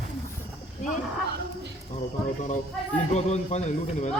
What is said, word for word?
到了到了到了，你给我说你发现的路线里面。